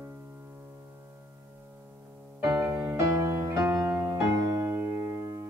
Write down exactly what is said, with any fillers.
(no speech)